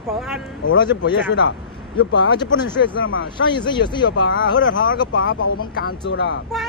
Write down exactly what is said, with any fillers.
保安。哦，那就不也睡了。 有保安就不能睡，知道吗？上一次也是有保安，后来他那个保安把我们赶走了。